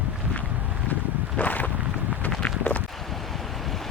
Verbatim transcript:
(no speech)